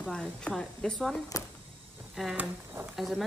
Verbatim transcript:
I tried this one, and as I mentioned